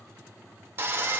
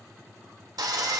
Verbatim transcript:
(no speech)